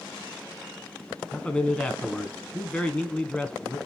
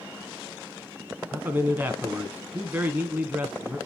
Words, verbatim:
Have them in it afterwards. Two very neatly dressed